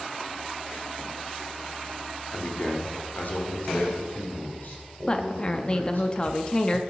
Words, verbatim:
But apparently, the hotel retainer